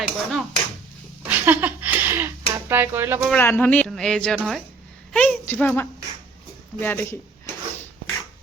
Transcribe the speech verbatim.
কৰে ন হাত ফ্ৰাই কৰি ল'ব ৰান্ধনি এইজন হয় সেই জিভা আমাৰ বেয়া দেখি